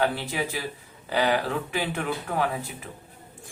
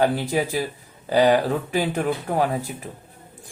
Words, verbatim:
আর নিচে হচ্ছে root two into root two মানে হচ্ছে টু।